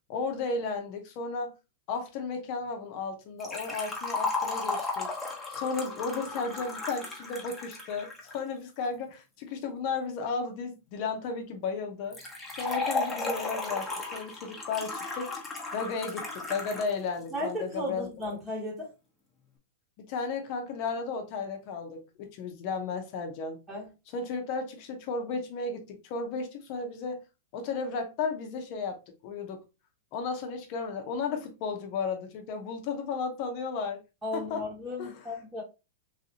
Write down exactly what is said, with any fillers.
Orada eğlendik. Sonra after mekan var bunun altında. Onun altına after'a geçtik. Sonra orada Sercan bir tanesiyle bakıştı. Sonra biz kanka çıkışta bunlar bizi aldı diye Dilan tabii ki bayıldı. Sonra kanka bir yerler yaptık. Sonra çocuklar çıktık. Gaga'ya gittik. Gaga'da eğlendik. Nerede Gaga kaldınız biraz... Antalya'da? Bir tane kanka Lara'da otelde kaldık. Üçümüz Dilan, ben, Sercan. He? Sonra çocuklar çıkışta çorba içmeye gittik. Çorba içtik, sonra bize otele bıraktılar. Biz de şey yaptık, uyuduk. Ondan sonra hiç görmedim. Onlar da futbolcu bu arada. Çocuklar Bultan'ı falan tanıyorlar. Allah'ım kanka.